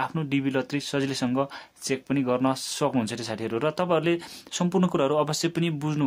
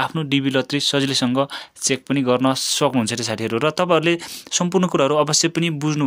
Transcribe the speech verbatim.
आफ्नो डिबी लत्री सजिलैसँग चेक पनि गर्न सक्नुहुन्छ रे साथीहरु। र तपाईहरुले सम्पूर्ण कुराहरु अवश्य पनि बुझ्नु